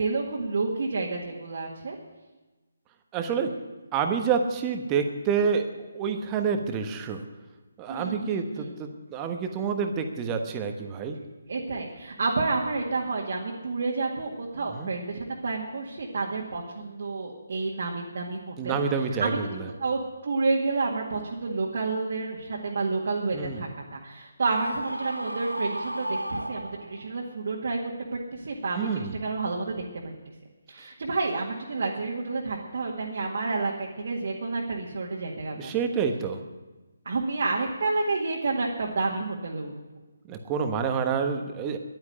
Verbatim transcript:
এগুলো খুব low key জায়গা যেগুলো আছে। আসলে আমি যাচ্ছি দেখতে ওইখানের দৃশ্য। আমি কি ত ত আমি কি তোমাদের দেখতে যাচ্ছি নাকি ভাই? এটাই। আবার আমার এটা হয় যে আমি ট্যুরে যাবো কোথাও, হুম। ফ্রেন্ডদের সাথে প্ল্যান করছি। তাদের পছন্দ এই নামি দামি হোটেল। নামি দামি আমি কিন্তু জায়গাগুলা। কোথাও ট্যুরে গেলে আমার পছন্দ লোকালদের সাথে বা লোকাল ওয়েতে হুম। থাকাটা। তো আমার কাছে মনে হচ্ছিল আমি ওদের ট্র্যাডিশনটাও দেখতেছি, আমাদের ট্র্যাডিশনাল ফুডও ট্রাই করতে পারতেছি বা আমি হুম। জিনিসটাকে আরো ভালোমতো দেখতে পারতেছি। যে ভাই আমার যদি লাক্সারি হোটেলে থাকতে হয়, তো আমি আমার এলাকা থেকে যেকোনো একটা রিসোর্টে যাইতে পারি। সেটাই তো। আমি আরেকটা এলাকায় গিয়ে কেন একটা দামি হোটেলে উঠবো? না কোনো মানে হয় না আর এই